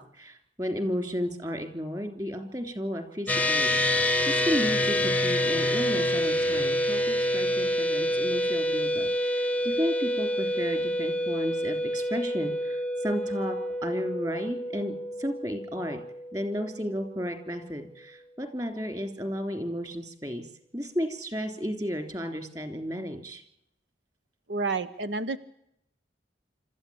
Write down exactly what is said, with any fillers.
When emotions are ignored, they often show up physically. This can lead to fatigue or illness over time. Healthy expression prevents emotional buildup. Different people prefer different forms of expression. Some talk, others write, and some create art. Then no single correct method. What matters is allowing emotion space. This makes stress easier to understand and manage. Right. And under